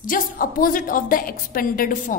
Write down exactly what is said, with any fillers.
just opposite of the expanded form.